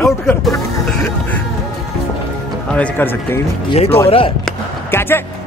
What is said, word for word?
Out कर दो। हाँ वैसे कर सकते हैं, यही तो हो रहा है। कैच है।